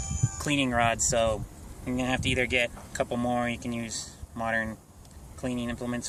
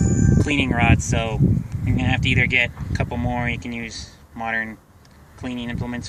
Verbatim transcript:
cleaning rods, so you're going to have to either get a couple more. You can use modern cleaning implements